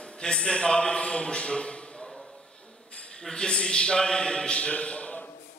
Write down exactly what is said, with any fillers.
teste tabi tutulmuştur. Ülkesi işgal edilmiştir.